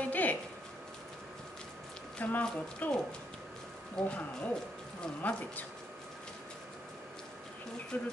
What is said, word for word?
これで卵とご飯をもう混ぜちゃう。そうする